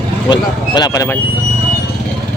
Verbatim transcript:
Wala, wala pa naman.